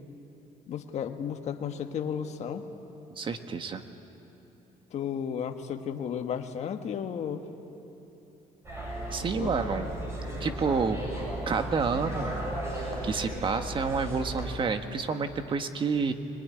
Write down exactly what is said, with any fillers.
buscar, buscar constante evolução. Com certeza. Tu é uma pessoa que evolui bastante ou... Sim, mano. Tipo, cada ano que se passa é uma evolução diferente, principalmente depois que